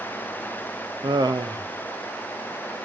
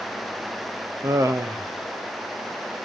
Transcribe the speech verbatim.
Uh,